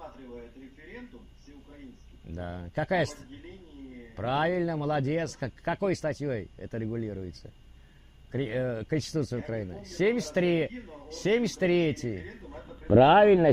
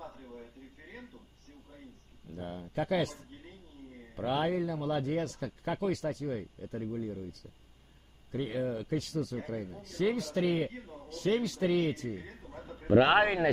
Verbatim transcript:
рассматривает референдум всеукраинский. Да. Какая ст... разделении... Правильно, молодец. Как... Какой статьей это регулируется? Конституция Украины. семьдесят три. семьдесят третий. Правильно.